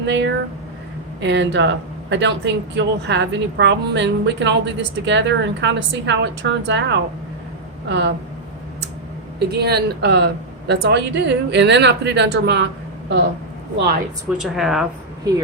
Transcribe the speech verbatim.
there, and uh, I don't think you'll have any problem, and we can all do this together and kind of see how it turns out. Uh, again, uh, that's all you do. And then I put it under my uh, lights, which I have